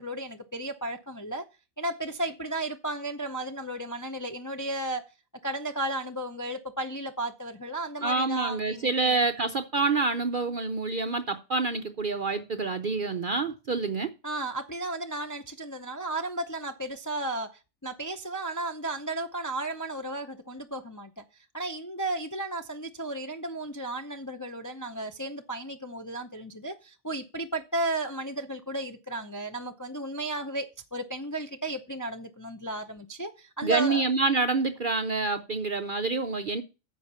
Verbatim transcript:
நண்பர்களோட எனக்கு பெரிய பழக்கம் இல்ல. ஏன்னா பெருசா இப்படிதான் இருப்பாங்கன்ற மாதிரி நம்மளுடைய மனநிலை என்னுடைய கடந்த கால அனுபவங்கள், இப்ப பள்ளியில பார்த்தவர்கள்லாம் அந்த மாரி தான் ஆமாங்க. அப்படின்னு சில கசப்பான அனுபவங்கள் மூலியமா தப்பா நெனைக்கக்கூடிய வாய்ப்புகள் அதிகம் தான். சொல்லுங்க. ஆ அப்படிதான் வந்து நான் நெனச்சுட்டு இருந்ததுனால, ஆரம்பத்தில நான் பெருசா நான் பேசுவேன். ஆனா வந்து அந்த அளவுக்கான ஆழமான உறவா அத கொண்டு போக மாட்டேன். ஆனா இந்த இதுல நான் சந்திச்ச ஒரு இரண்டு, மூன்று ஆண் நண்பர்களுடன் நாங்க சேர்ந்து பயணிக்கும்போது தான் தெரிஞ்சது. ஓ! இப்படிப்பட்ட மனிதர்கள் கூட இருக்கிறாங்க. நமக்கு வந்து உண்மையாகவே ஒரு பெண்கள் கிட்ட எப்படி நடந்துக்கணும்ல ஆரம்பிச்சு, அந்த கண்ணியமா நடந்துக்கிறாங்க அப்படிங்கிற மாதிரி உங்க எண்